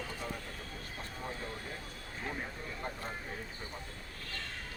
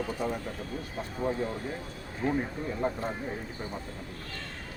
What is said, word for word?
ಗೊತ್ತಾಗತಕ್ಕಂಥದ್ದು ಸ್ಪಷ್ಟವಾಗಿ ಅವ್ರಿಗೆ ಡ್ರೋನ್ ಇಟ್ಟು ಎಲ್ಲ ಕಡೆ ಐಡೆಂಟಿಫೈ ಮಾಡ್ತಕ್ಕಂಥದ್ದು.